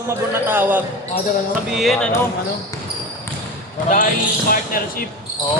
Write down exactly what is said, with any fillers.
Mabon na tawag. Sabihin ano? Dahil partnership.